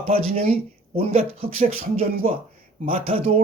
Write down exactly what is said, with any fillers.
아파 진영이 온갖 흑색 선전과 마타도어